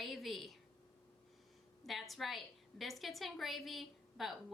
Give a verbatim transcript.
Gravy. That's right, biscuits and gravy, but